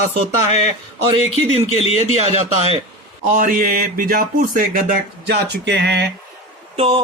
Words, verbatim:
होता है और एक ही दिन के लिए दिया जाता है। और ये बीजापुर से गदक जा चुके हैं। तो